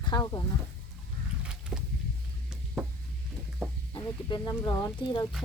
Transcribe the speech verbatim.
เข้าก่อนนะอันนี้จะเป็นน้ำร้อนที่เรา